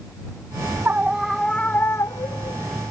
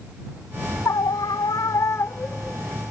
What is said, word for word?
(no speech)